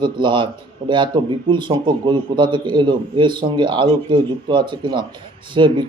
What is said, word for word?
তোলা হয়। তবে এত বিপুল সংখ্যক গরু কোথা থেকে এলো, এর সঙ্গে আরও কেউ যুক্ত আছে কিনা সে